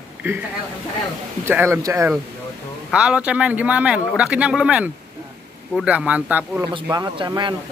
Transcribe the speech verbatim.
M C L, M C L. M C L, M C L. Halo Cemen, gimana men? Udah kenyang belum men? Udah mantap, uh, lemes banget Cemen.